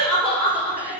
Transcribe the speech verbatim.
Oh,